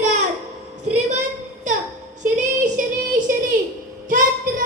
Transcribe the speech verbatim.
श्रीमंत श्री श्री श्री छत्र